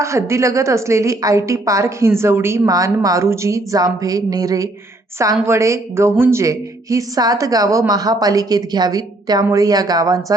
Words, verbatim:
हद्दीलगत असलेली I T park Hinjawadi, मान, मारुजी, जांभे, नेरे, सांगवडे, गहुंजे ही सात गावं महापालिकेत घ्यावीत. त्यामुळे या गावांचा